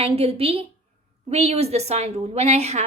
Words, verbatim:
angle B, we use the sine rule. When I have